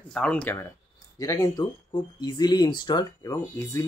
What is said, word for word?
দারুণ ক্যামেরা, যেটা কিন্তু খুব ইজিলি ইনস্টল এবং ইজিলি